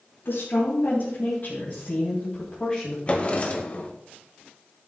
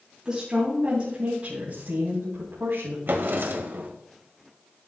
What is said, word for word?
The strong bent of nature is seen in the proportion of the parts.